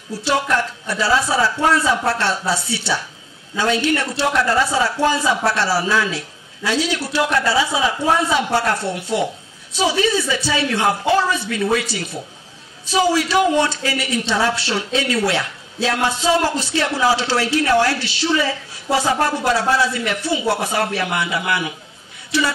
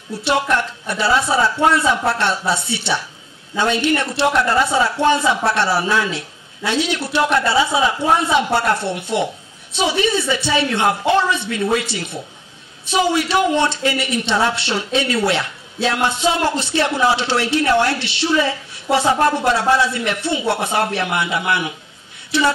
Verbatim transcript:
kutoka darasa la kwanza mpaka la sita, na wengine kutoka darasa la kwanza mpaka la nane, na nyinyi kutoka darasa la kwanza mpaka form four. So this is the time you have always been waiting for. So we don't want any interruption anywhere ya masomo, kusikia kuna watoto wengine hawaendi shule kwa sababu barabara zimefungwa kwa sababu ya maandamano. Tuna